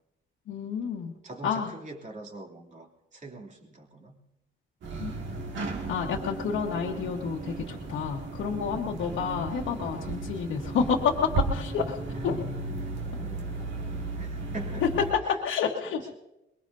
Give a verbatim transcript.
음. 자동차 아, 크기에 따라서 뭔가 세금을 준다거나. 아, 약간 그런 아이디어도 되게 좋다. 그런 거 한번 너가 해봐봐, 정치인에서.